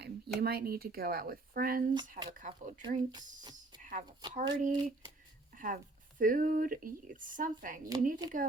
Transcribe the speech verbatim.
You might need to go out with friends, have a couple of drinks, have a party, have food, something. You need to go